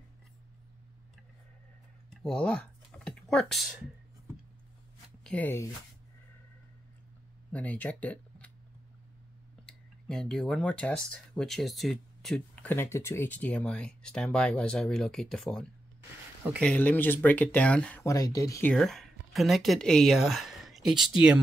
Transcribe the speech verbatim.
Voila, it works. Okay, I'm gonna eject it. I'm gonna do one more test, which is to to connect it to H D M I. Stand by as I relocate the phone. Okay, let me just break it down. What I did here, connected a uh, H D M I